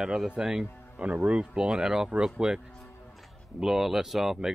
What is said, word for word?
That other thing on the roof, blowing that off real quick. Blow all this off, make